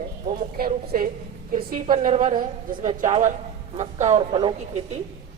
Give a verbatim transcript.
वो मुख्य रूप से कृषि पर निर्भर है, जिसमें चावल, मक्का और फलों की खेती